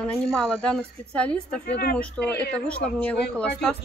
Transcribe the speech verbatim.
Нанимала данных специалистов, я думаю, что это вышло мне около ста